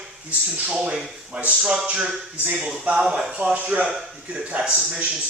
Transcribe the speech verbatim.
He's controlling my structure. He's able to bow my posture up. He could attack submissions